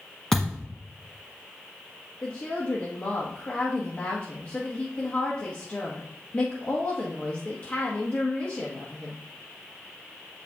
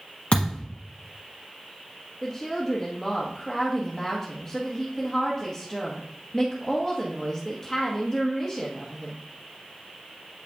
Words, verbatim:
The children and mob crowding about him so that he can hardly stir make all the noise they can in derision of him.